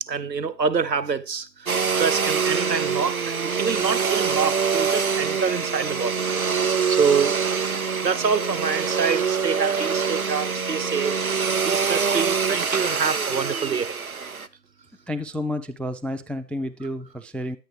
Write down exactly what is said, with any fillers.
and you know other habits. Stress can anytime knock. He will not even knock. He will just enter inside the body. So that's all from my side. Stay happy, stay calm, stay safe, be stress free. Thank you and have a wonderful day ahead. Thank you so much. It was nice connecting with you for sharing